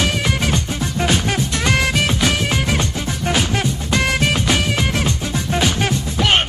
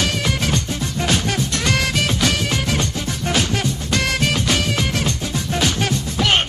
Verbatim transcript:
(no speech)